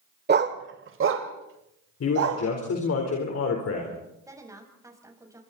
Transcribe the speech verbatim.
He was just as much of an autocrat. That enough? asked Uncle John.